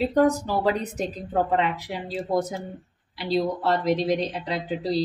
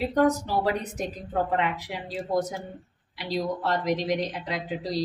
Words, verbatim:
because nobody is taking proper action. You person and you are very very attracted to